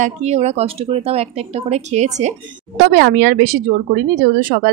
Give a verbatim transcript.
কি ওরা কষ্ট করে তাও একটা একটা করে খেয়েছে। তবে আমি আর বেশি জোর করিনি, যেহেতু সকাল